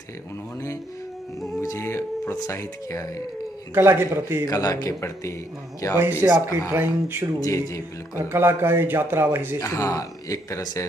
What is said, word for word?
थे, उन्होंने मुझे प्रोत्साहित किया है कला के प्रति, कला के प्रति। क्या वहीं से आपकी ड्राइंग शुरू हुई? जी जी बिल्कुल, कला का यात्रा वहीं से शुरू। हाँ, एक तरह से